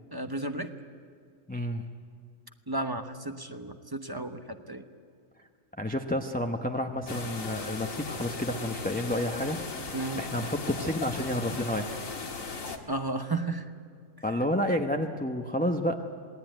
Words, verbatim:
بريزن بريك. امم لا ما حسيتش ما حسيتش قوي بالحته دي. يعني شفت يا اسطى لما كان راح مثلا المكسيك، خلاص كده احنا مش لاقيين له اي حاجه، مم. احنا هنحطه في سجن عشان يهرب لنا واحد. اه فاللي هو لا يا جدعان انتوا خلاص بقى.